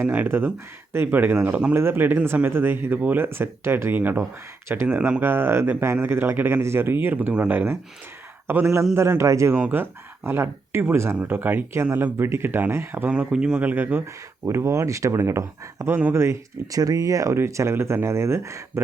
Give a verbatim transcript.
എടുത്തതും ഇത് ഇപ്പോൾ എടുക്കുന്നത് കേട്ടോ. നമ്മളിത് അപ്പോൾ എടുക്കുന്ന സമയത്ത് ഇത് ഇതുപോലെ സെറ്റായിട്ടിരിക്കും കേട്ടോ. ചട്ടി നമുക്ക് ആ പാനിൽ നിന്നൊക്കെ ഇത് ഇളക്കിയെടുക്കാൻ ചെറിയൊരു ബുദ്ധിമുട്ടുണ്ടായിരുന്നു. അപ്പോൾ നിങ്ങൾ എന്തായാലും ട്രൈ ചെയ്ത് നോക്കുക. നല്ല അടിപൊളി സാധനം കേട്ടോ, കഴിക്കാൻ നല്ല വെടിക്കിട്ടാണ്. അപ്പോൾ നമ്മളെ കുഞ്ഞുമക്കൾക്കൊക്കെ ഒരുപാട് ഇഷ്ടപ്പെടും കേട്ടോ. അപ്പോൾ നമുക്ക് ചെറിയ ഒരു ചിലവിൽ തന്നെ, അതായത്